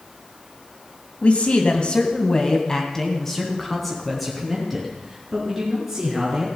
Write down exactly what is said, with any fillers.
We see that a certain way of acting and a certain consequence are connected, but we do not see how they